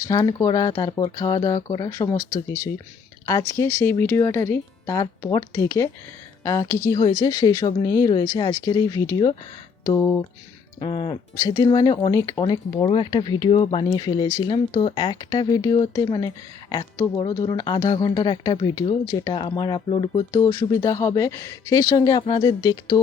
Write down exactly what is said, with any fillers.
স্নান করা, তারপর খাওয়া দাওয়া করা, সমস্ত কিছুই। আজকে সেই ভিডিওটারই তারপর থেকে কী কী হয়েছে সেই সব নিয়েই রয়েছে আজকের এই ভিডিও। তো সেদিন মানে অনেক অনেক বড় একটা ভিডিও বানিয়ে ফেলেছিলাম। তো একটা ভিডিওতে মানে এত বড়, ধরুন আধা ঘন্টার একটা ভিডিও, যেটা আমার আপলোড করতেও অসুবিধা হবে, সেই সঙ্গে আপনাদের দেখতেও